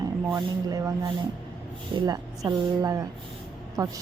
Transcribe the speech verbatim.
morning లేవగానే ఇలా చల్లగా పక్షి